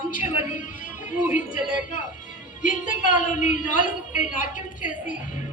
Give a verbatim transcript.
ఊహించలేక ఇంతకాలం నీ నాలుగుపై నాట్యం చేసి